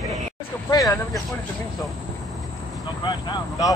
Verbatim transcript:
Just complain, I never get footage of me, so. Don't crash now. No.